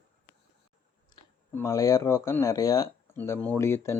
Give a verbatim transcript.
மலையேறுறவங்க நிறையா இந்த மூலிகை தண்ணி